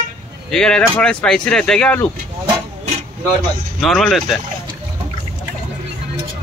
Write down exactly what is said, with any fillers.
ये रहता है थोड़ा स्पाइसी रहता है क्या आलू? नॉर्मल नॉर्मल रहता है।